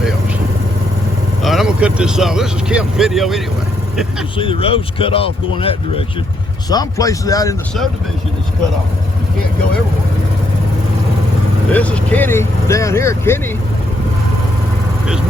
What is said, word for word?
else. All right, I'm gonna cut this off. This is Kim's video anyway. You see the road's cut off going that direction. Some places out in the subdivision is cut off. You can't go everywhere. This is Kenny down here. Kenny is